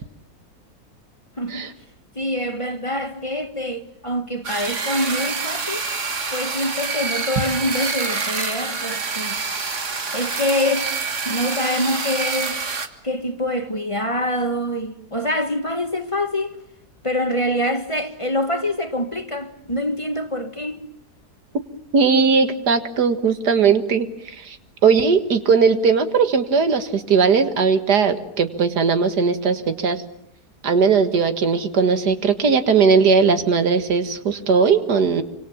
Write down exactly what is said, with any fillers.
Sí, es verdad, es que te, aunque parezca muy fácil, pues siento que no todo el mundo se lo puede dar porque es que no sabemos qué, qué tipo de cuidado y, o sea, sí parece fácil, pero en realidad se, eh, lo fácil se complica. No entiendo por qué. Sí, exacto, justamente. Oye, y con el tema, por ejemplo, de los festivales, ahorita que pues andamos en estas fechas, al menos digo aquí en México, no sé, creo que allá también el Día de las Madres es justo hoy, ¿o n-